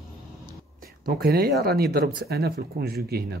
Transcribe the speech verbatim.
دونك هنايا راني ضربت انا في الكونجوغي هنا